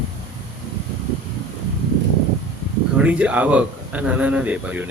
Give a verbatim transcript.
ઘણી જ આવક આ નાના નાના વેપારીઓને